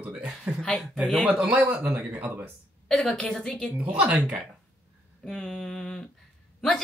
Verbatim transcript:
ということで。はい。え、お前、お前はなんだ逆にアドバイス。え、だから警察行けって。他ないんかい。うーん。